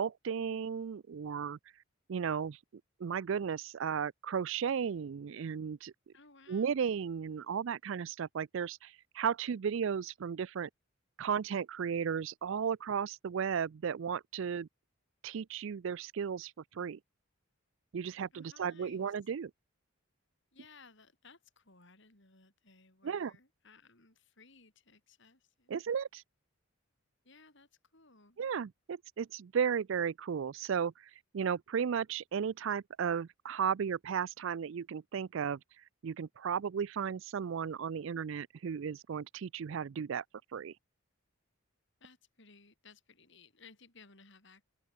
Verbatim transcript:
sculpting or, you know, my goodness, uh, crocheting and Oh, wow. knitting and all that kind of stuff. Like there's how-to videos from different content creators all across the web that want to teach you their skills for free. You just have to Oh, how decide what you wanna nice. do. Yeah, that that's cool. I didn't know that they Yeah, were um free to access. Yeah. isn't it? Yeah, that's cool. Yeah, it's it's very, very cool. So, you know, pretty much any type of hobby or pastime that you can think of, you can probably find someone on the internet who is going to teach you how to do that for free. That's pretty that's pretty neat. And I think being able to have ac-